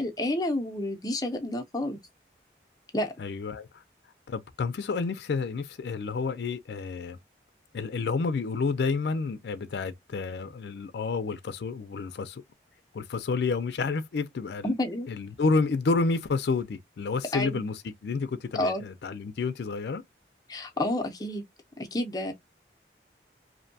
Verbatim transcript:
الآلة ودي شغ لأ خالص، لأ. أيوه، أيوه. طَب كان في سؤال نِفْسي نِفْسي اللي هو إيه، آآ ال اللي هم بيقولوه دايمًا آآ بتاعة الآه والفاصو والفاصو والفاصوليا ومش عارف إيه، بتبقى ال الدو ر الدو ر مي فا صو دي، اللي هو السلِّم أيوه. الموسيقي، دي أنتِ كنتِ تب آه. اتعلمتيه وأنتِ صغيرة؟ آه أكيد، أكيد ده